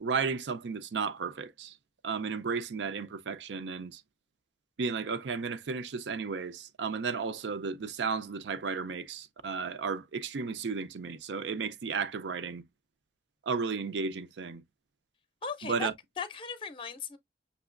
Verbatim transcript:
writing something that's not perfect, um, and embracing that imperfection and being like, okay, I'm going to finish this anyways. Um, and then also the, the sounds that the typewriter makes uh, are extremely soothing to me. So it makes the act of writing a really engaging thing. Okay, but, that, uh, that kind of reminds me